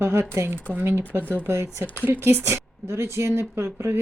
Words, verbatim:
Багатенько, мені подобається кількість. До речі, я не провіряла.